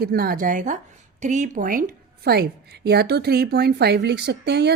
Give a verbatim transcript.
कितना आ जाएगा three point five. या तो थ्री पॉइंट फाइव लिख सकते हैं या